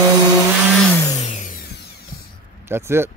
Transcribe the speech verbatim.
That's it.